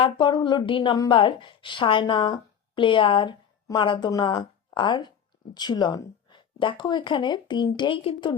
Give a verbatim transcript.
তারপর হলো D number Sayna, player, Maradona আর ঝুলন। দেখো এখানে তিনটেই কিন্তু